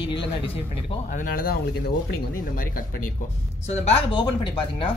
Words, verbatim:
மெட்டீரியல்ல தான் டிசைன் பண்ணிருக்கோம். அதனால தான் உங்களுக்கு இந்த ஓப்பனிங் வந்து இந்த மாதிரி கட் பண்ணிருக்கோம். ஸோ இந்த பேக் ஓப்பன் பண்ணி பார்த்தீங்கன்னா